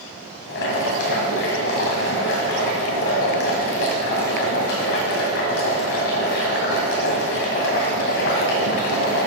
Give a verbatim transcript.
(no speech)